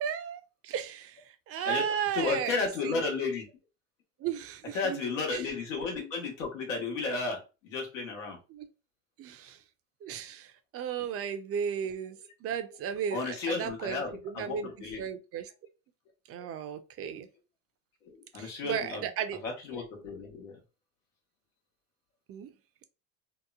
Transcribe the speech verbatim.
So I tell that to a lot of ladies. I tell that to a lot of ladies. So when they when they talk later, they'll be like, ah, you're just playing around. Oh my days. That's I mean On a at serious that note, I point have. people I've can be worked a feeling. different person. Oh, okay. On a serious note, But I've, the, at I've the, actually worked a feeling. Yeah.